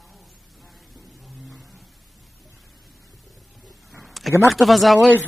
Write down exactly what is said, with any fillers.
Er gemacht auf das Arif,